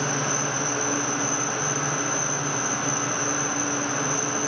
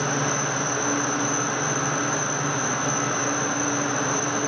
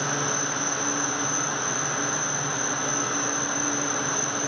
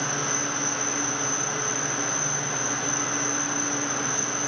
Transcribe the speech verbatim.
(no speech)